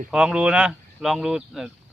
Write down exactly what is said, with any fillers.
ลองดูนะลองดู